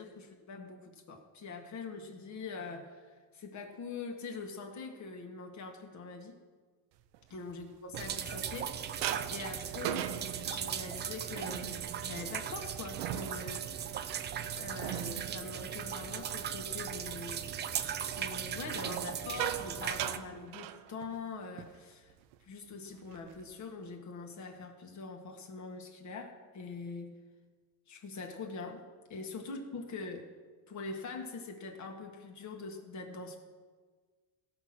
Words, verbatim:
je fais pas beaucoup de sport. Puis après, je me suis dit, euh, c'est pas cool. Tu sais, je sentais qu'il me manquait un truc dans ma vie. Et donc, j'ai commencé à me chercher. Et après, j'ai réalisé que j'avais pas de force, quoi. Donc, euh, ça me manquait vraiment cette côté de. Ouais, d'avoir de la force, de pas avoir mal au dos tout le temps. Euh, juste aussi pour ma posture. Donc, j'ai commencé à faire plus de renforcement musculaire. Et je trouve ça trop bien. Et surtout, je trouve que pour les femmes, c'est peut-être un peu plus dur de, d'être dans ce